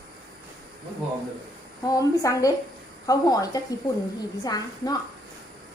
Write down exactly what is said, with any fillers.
มันหอมเลยหอมพี่สังเด็กเขาห่อยจะขี้ฝุ่นพี่พี่สังเนาะ